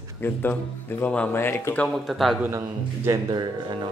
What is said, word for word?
Ganito, di ba mamaya, ikaw magtatago ng gender, ano,